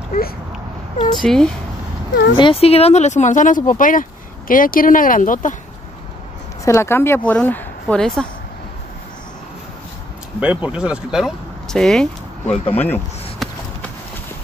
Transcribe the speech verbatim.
Sí. Ella sigue dándole su manzana a su papá, mira, que ella quiere una grandota. Se la cambia por una, por esa. ¿Ve por qué se las quitaron? Sí. Por el tamaño.